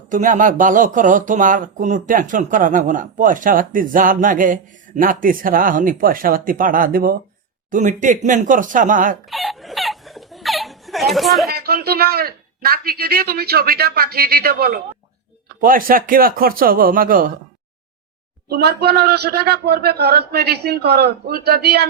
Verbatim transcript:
তুমি আমাকে ভালো করো, তোমার কোনো টেনশন করা নাগো না। পয়সা পাতি যা নাগে নাতি ছাড়া হনি পয়সা পাতি পাড়া দিব। তুমি ট্রিটমেন্ট করছো আমাক। এখন এখন তোমার নাতিকে দিয়ে তুমি ছবিটা পাঠিয়ে দিতে বলো। পয়সা কিবা খরচ হবো মাগো? তোমার পনেরোশো টাকা পড়বে খরচ, মেডিসিন খরচ, ওইটা দিয়ে